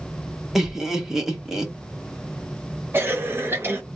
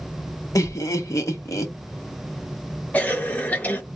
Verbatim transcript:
(no speech)